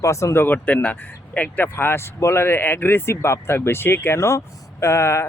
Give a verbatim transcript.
পছন্দ করতেন না। একটা ফাস্ট বোলারের অ্যাগ্রেসিভ ভাব থাকবে, সে কেন